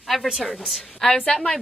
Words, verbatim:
I've returned. I was at my